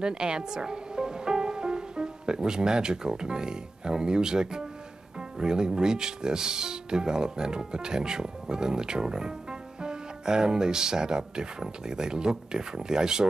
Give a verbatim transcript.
an answer. It was magical to me how music really reached this developmental potential within the children. And they sat up differently, they looked differently. I saw